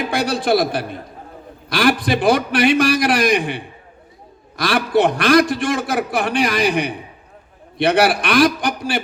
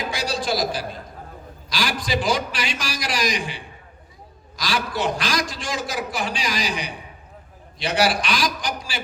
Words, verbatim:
पैदल चलता नहीं, आपसे वोट नहीं मांग रहे हैं, आपको हाथ जोड़कर कहने आए हैं कि अगर आप अपने